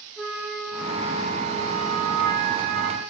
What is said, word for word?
(no speech)